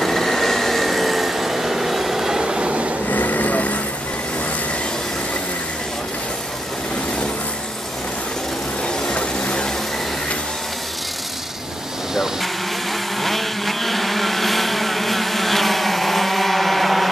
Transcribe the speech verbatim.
Go.